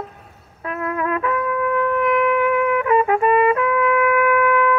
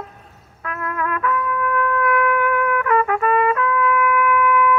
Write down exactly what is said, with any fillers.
(no speech)